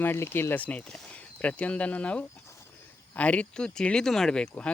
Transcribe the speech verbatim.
ಮಾಡಲಿಕ್ಕೆ ಇಲ್ಲ ಸ್ನೇಹಿತರೆ. ಪ್ರತಿಯೊಂದನ್ನು ನಾವು ಅರಿತು ತಿಳಿದು ಮಾಡಬೇಕು.